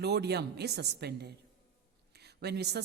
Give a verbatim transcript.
Load M is suspended. When we suspend